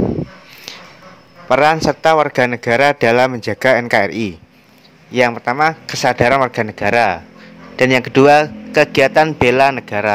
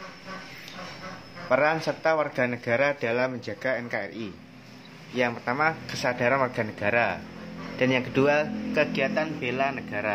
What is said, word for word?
Peran serta warga negara dalam menjaga N K R I. Yang pertama, kesadaran warga negara. Dan yang kedua, kegiatan bela negara.